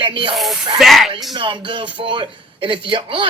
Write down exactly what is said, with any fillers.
Let me hold fast. You know I'm good for it. And if you're on